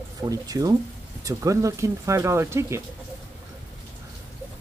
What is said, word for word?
forty-two. It's a good looking five dollar ticket.